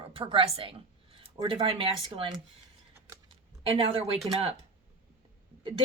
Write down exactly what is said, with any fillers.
progressing, or divine masculine, and now they're waking up.